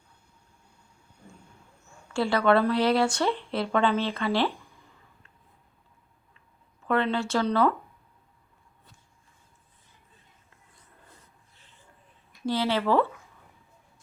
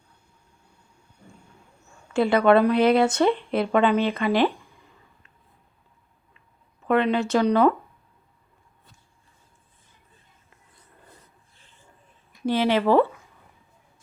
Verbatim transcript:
তেলটা গরম হয়ে গেছে। এরপর আমি এখানে ফোড়নের জন্য নিয়ে নেব